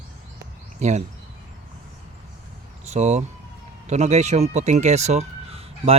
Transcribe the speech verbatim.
Yan. So ito na guys yung puting keso.